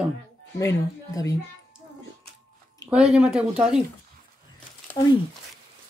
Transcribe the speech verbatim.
Bueno, está bien. ¿Cuál es el que más te gusta a ti? A mí.